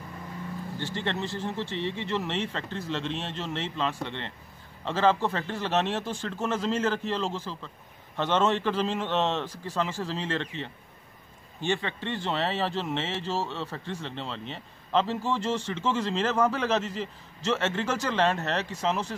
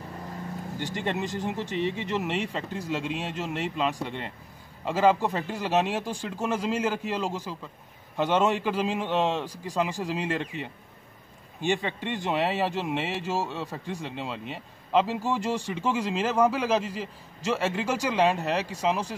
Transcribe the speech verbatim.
District administration को चाहिए कि जो नई फैक्ट्रीज लग रही हैं, जो नई प्लांट्स लग रहे हैं, अगर आपको फैक्ट्रीज लगानी है तो सिडको ने ज़मीन ले रखी है लोगों से ऊपर, हज़ारों एकड़ ज़मीन किसानों से ज़मीन ले रखी है। ये फैक्ट्रीज जो हैं या जो नए जो फैक्ट्रीज लगने वाली हैं, आप इनको जो सिडको की ज़मीन है वहाँ पे लगा दीजिए। जो एग्रीकल्चर लैंड है किसानों से